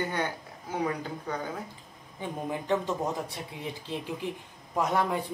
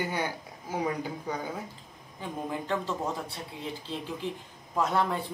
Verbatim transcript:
हैं मोमेंटम के बारे में। मोमेंटम तो बहुत अच्छा क्रिएट किए, क्योंकि पहला मैच